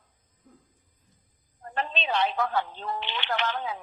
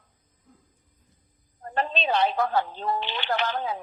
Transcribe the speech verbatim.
มันมีหลายก็หันอยู่แต่ว่ามัน